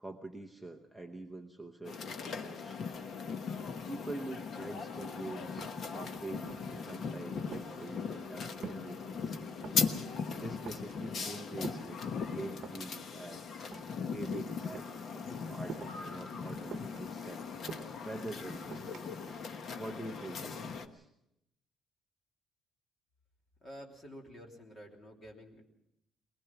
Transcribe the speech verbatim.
competition, and even social interaction. People may change the goals halfway, sometimes breaking entire communities. This discipline changes between playful and behaving as part of what modern people set rather than just a goal. What do you think about this? Absolutely, you're saying right. You know, gaming